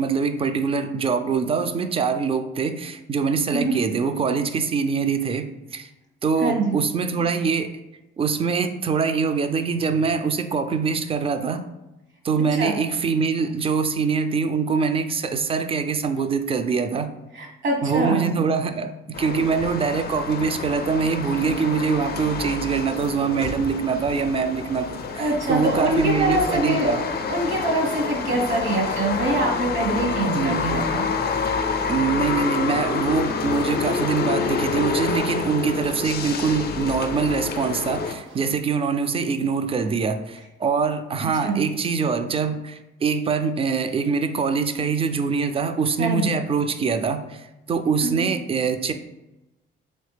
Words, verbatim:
मतलब एक particular job role था, उसमें चार लोग थे जो मैंने सेलेक्ट किए थे, वो कॉलेज के सीनियर ही थे। तो हाँ जी। उसमें थोड़ा ये उसमें थोड़ा ये हो गया था कि जब मैं उसे कॉपी पेस्ट कर रहा था, तो अच्छा। मैंने एक फीमेल जो सीनियर थी उनको मैंने एक स- सर कह के संबोधित कर दिया था। वो अच्छा। मुझे थोड़ा क्योंकि मैंने वो डायरेक्ट कॉपी पेस्ट करा था, मैं ये भूल गया कि मुझे वहाँ पे वो चेंज करना था, उस वहाँ मैडम लिखना था या मैम लिखना था। तो अच्छा, वो तो काफ़ी उनकी मेरे लिए तरफ से फनी था। फिर उनकी तरफ से फिर कैसा रिएक्शन भाई, आपने पहले ही चेंज कर दिया था। नहीं नहीं नहीं, मैं वो मुझे काफ़ी दिन बाद दिखी थी मुझे, लेकिन उनकी तरफ से एक बिल्कुल नॉर्मल रेस्पॉन्स था, जैसे कि उन्होंने उसे इग्नोर कर दिया। और हाँ, अच्छा। एक चीज़ और, जब एक बार अ, एक मेरे कॉलेज का ही जो जूनियर था उसने हाँ मुझे जी। अप्रोच किया था, तो उसने हम्म। अ,